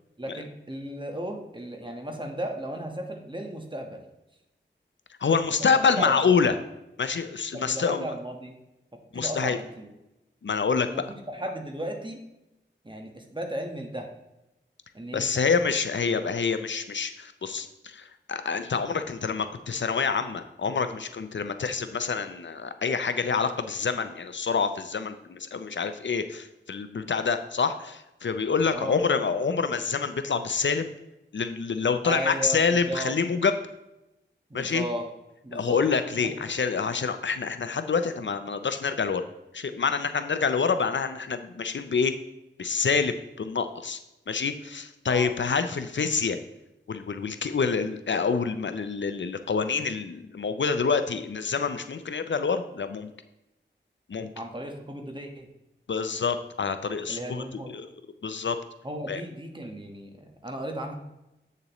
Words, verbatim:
لكن ال هو ال يعني مثلا ده لو انا هسافر للمستقبل. هو المستقبل معقوله ماشي، مستقبل مستحيل. ما انا اقول لك بقى لحد دلوقتي يعني اثبات علمي لده. بس هي مش هي هي مش مش بص، انت عمرك انت لما كنت ثانويه عامه عمرك مش كنت لما تحسب مثلا اي حاجه ليها علاقه بالزمن، يعني السرعه في الزمن في المسافه مش عارف ايه في البتاع ده صح؟ فبيقول لك عمر عمر ما الزمن بيطلع بالسالب، لو طلع معاك سالب خليه موجب ماشي. هقول لك ليه، عشان عشان احنا احنا لحد دلوقتي احنا ما نقدرش نرجع لورا. معنى ان احنا بنرجع لورا معناها ان احنا ماشيين بايه؟ بالسالب، بننقص ماشي. طيب هل في الفيزياء وال وال او القوانين الموجوده دلوقتي ان الزمن مش ممكن يرجع لورا؟ لا ممكن. ممكن عن طريق الثقوب الدوديه. بالظبط، على طريق الثقوب الدوديه بالظبط. هو دي دي كان يعني انا قريت عنها